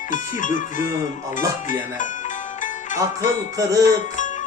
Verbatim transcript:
İçi büklüm Allah diyene, akıl kırık